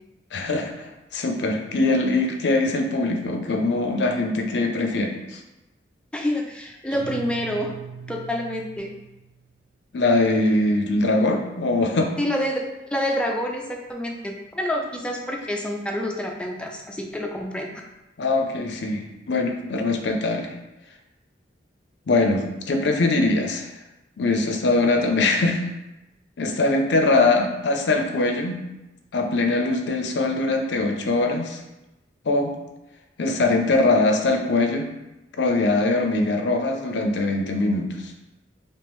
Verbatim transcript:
Súper. ¿Y, el, y qué dice el público? ¿Cómo la gente que prefiere? Lo primero, totalmente. ¿La del dragón? O... Sí, la del, la del dragón, exactamente. Bueno, quizás porque son caros los terapeutas, así que lo comprendo. Ah, ok, sí. Bueno, es respetable. Bueno, ¿qué preferirías? Uy, esto está dura también. Estar enterrada hasta el cuello a plena luz del sol durante ocho horas o estar enterrada hasta el cuello rodeada de hormigas rojas durante veinte minutos.